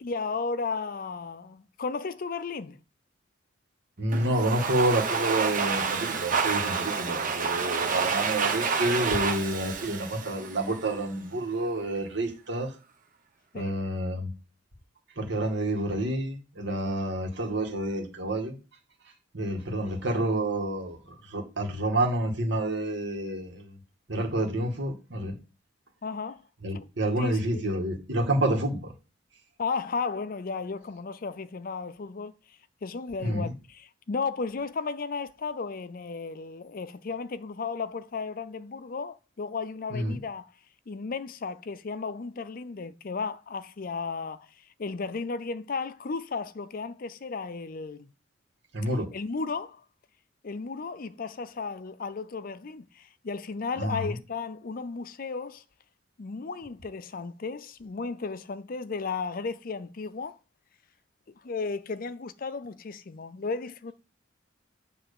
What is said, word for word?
Y ahora, ¿conoces tú Berlín? No, conozco la foto en películas, sí, en películas. Eh, la Alemania del Este, eh, sí, la puerta, la puerta de Brandenburgo, el Reichstag, Sí. eh, Parque Grande que hay por allí, la estatua esa del caballo, del, perdón, del carro ro- al romano encima de- del Arco de Triunfo, no sé, Ajá. y, al- y algún Sí, sí. edificio, y, y los campos de fútbol. Ajá, bueno, ya, yo como no soy aficionada al fútbol, eso me da igual. Mm. No, pues yo esta mañana he estado en el, efectivamente he cruzado la puerta de Brandenburgo, luego hay una Mm. avenida inmensa que se llama Unterlinde, que va hacia el Berlín Oriental, cruzas lo que antes era el, El muro. el muro, el muro y pasas al, al otro Berlín. Y al final ahí Ajá. están unos museos muy interesantes, muy interesantes de la Grecia antigua, que, que me han gustado muchísimo. Lo he disfrutado.